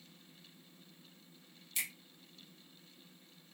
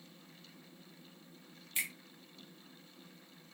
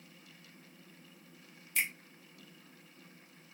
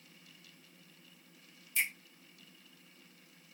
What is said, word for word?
(no speech)